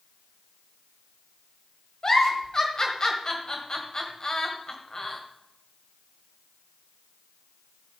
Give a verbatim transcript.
(no speech)